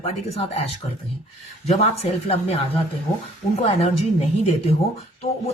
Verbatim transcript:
Party के साथ ऐश करते हैं। जब आप सेल्फ लव में आ जाते हो, उनको एनर्जी नहीं देते हो, तो वो